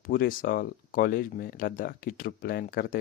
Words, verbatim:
पूरे साल कॉलेज में लद्दाख की ट्रिप प्लान करते